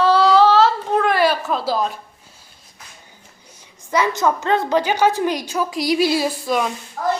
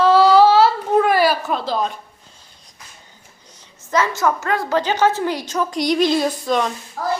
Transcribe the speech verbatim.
Buraya kadar. Sen çapraz bacak açmayı çok iyi biliyorsun. Ay.